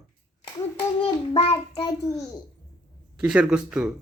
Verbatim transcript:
কিসের গোস্ত?